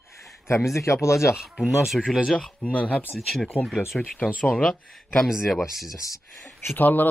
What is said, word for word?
Temizlik yapılacak. Bunlar sökülecek. Bunların hepsi içini komple söktükten sonra temizliğe başlayacağız. Şu tarlalara